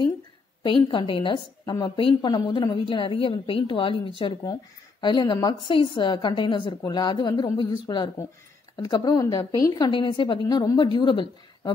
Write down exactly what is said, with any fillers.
Paint containers. நம்ம paint பண்ணும்போது நம்ம வீட்டில் நிறைய பெயிண்ட் வாலி மிச்சம் இருக்கும். அதில் இந்த மக் சைஸ் கண்டெய்னர்ஸ் இருக்கும்ல, அது வந்து ரொம்ப யூஸ்ஃபுல்லாக இருக்கும். அதுக்கப்புறம் இந்த பெயிண்ட் கண்டெய்னர்ஸே பார்த்தீங்கன்னா ரொம்ப டியூரபிள்.